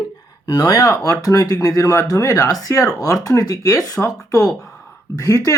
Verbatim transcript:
নয়া অর্থনৈতিক নীতির মাধ্যমে রাশিয়ার অর্থনীতিকে শক্ত ভিতে